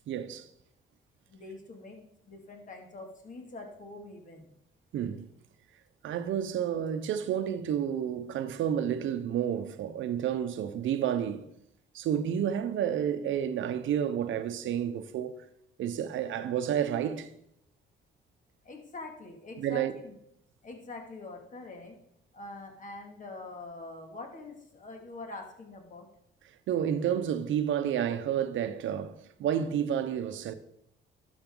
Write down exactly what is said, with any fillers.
Yes. They used to make different kinds of sweets at home even. Hmm. I was uh, just wanting to confirm a little more for in terms of Diwali. So, do you have a, an idea what I was saying before? Is I, I was I right Exactly, when I? exactly, exactly. You are correct. Uh, and uh, what else uh, you are asking about? No, in terms of Diwali, I heard that uh, why Diwali was celebrated.